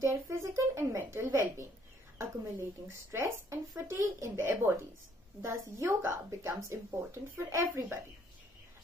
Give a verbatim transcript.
their physical and mental well-being, accumulating stress and fatigue in their bodies. Thus, yoga becomes important for everybody.